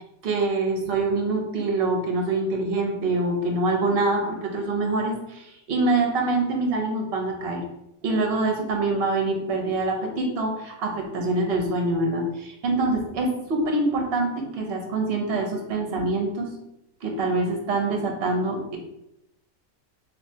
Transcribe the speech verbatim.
que soy un inútil o que no soy inteligente o que no valgo nada porque otros son mejores, inmediatamente mis ánimos van a caer. Y luego de eso también va a venir pérdida del apetito, afectaciones del sueño, ¿verdad? Entonces es súper importante que seas consciente de esos pensamientos que tal vez están desatando